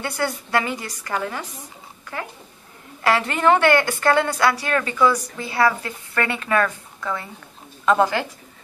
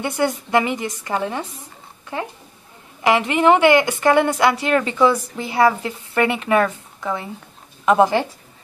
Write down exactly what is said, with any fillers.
This is the medius scalenus, okay? And we know the scalenus anterior because we have the phrenic nerve going above it.